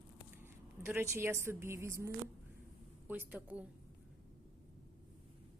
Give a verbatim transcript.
До речі, я собі візьму ось таку